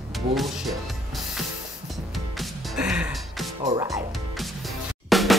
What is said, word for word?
Bullshit. Alright.